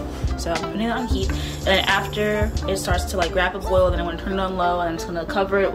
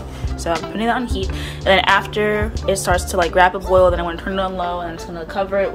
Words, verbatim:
So I'm putting it on heat, and then after it starts to like rapid boil, then I'm gonna turn it on low and I'm just gonna cover it